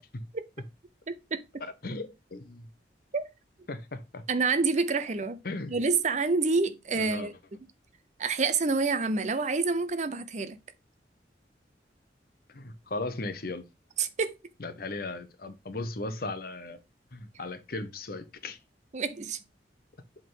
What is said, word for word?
انا عندي فكرة حلوة، ولسه عندي آه، اه. احياء ثانوية عامة، لو عايزة ممكن ابعتها لك. خلاص ماشي يلا. لا تعالي ابص بص على على الكيرب سايكل. ماشي.